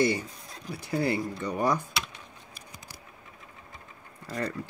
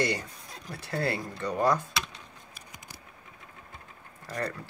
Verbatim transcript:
Okay, my tang go off. Alright,